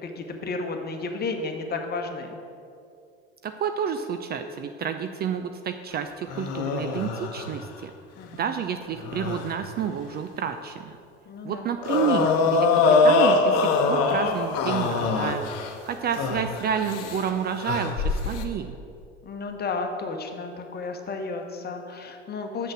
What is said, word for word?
какие-то природные явления не так важны. Такое тоже случается, ведь традиции могут стать частью культурной идентичности, даже если их природная основа уже утрачена. Ну Вот, да. например, в Великобритании до сих пор празднуют День урожая, хотя связь с реальным сбором урожая уже слабее. Ну да, точно, такое остается. Ну, получается,